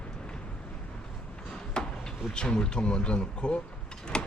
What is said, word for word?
우측 물통 먼저 넣고